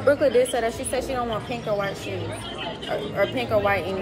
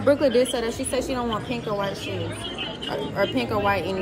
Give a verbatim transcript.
Brooklyn did say that. She said she don't want pink or white shoes. Or, or pink or white anymore.